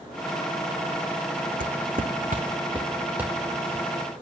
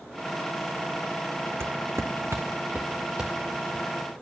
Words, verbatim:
(no speech)